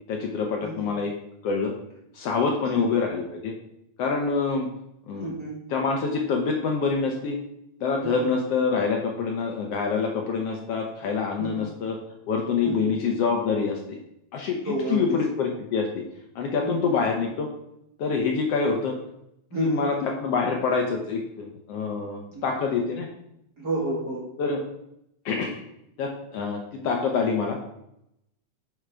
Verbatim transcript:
त्या चित्रपटातनं हं. मला एक कळलं. सावधपणे उभे राहायला पाहिजे. कारण अ, अ, हं, हं. त्या माणसाची तब्येत पण बरी नसते. त्याला घर हो. नसतं, राहायला कपडे न घालायला कपडे नसतात, खायला अन्न हं, हं. नसतं. वरतून एक हं, हं. बहिणीची जबाबदारी असते. अशी हो, इतकी विपरीत अगदीच. परिस्थिती असते आणि हं, त्यातून तो हं. बाहेर निघतो. तर हे जे काही होतं, की हं, हं. मला त्यातनं बाहेर पडायचंच एक अ, ताकद येते ना. हो, हो, हो. तर त्यात अ, ती ताकद आली मला.